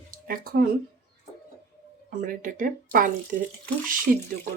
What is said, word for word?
এখন আমরা এটাকে পানিতে একটু সিদ্ধ করব।